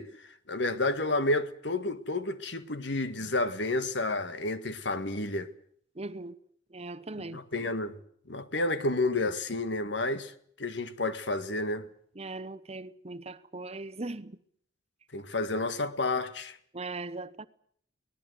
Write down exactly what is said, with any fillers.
Na verdade, eu lamento todo, todo tipo de desavença entre família. Uhum. É, eu Uma também. pena. Uma pena que o mundo é assim, né? Mas o que a gente pode fazer, né? É, não tem muita coisa. Tem que fazer a nossa parte. É, exatamente.